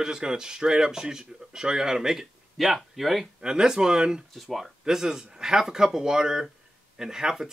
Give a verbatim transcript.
We're just gonna straight up show you how to make it. Yeah, you ready? And this one, just water. This is half a cup of water and half a